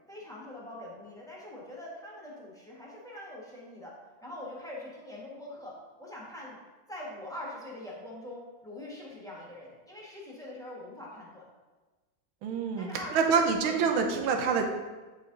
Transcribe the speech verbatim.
非常受到褒贬不一的，但是我觉得他们的主持还是非常有深意的。然后我就开始去听年终播客，我想看在我二十岁的眼光中，鲁豫是不是这样一个人？因为十几岁的时候我无法判断。嗯，那当你真正的听了他的